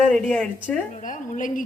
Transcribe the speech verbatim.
Ready ஆயிடுச்சு. முள்ளங்கி